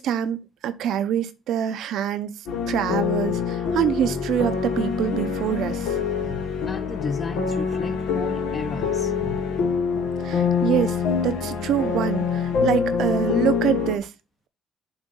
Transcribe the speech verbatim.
Stamp uh, carries the hands, travels, and history of the people before us. And the designs reflect whole eras. Yes, that's a true one. Like, uh, look at this.